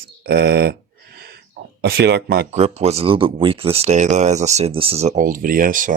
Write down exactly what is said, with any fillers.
Uh, I feel like my grip was a little bit weak this day though. As I said, this is an old video, so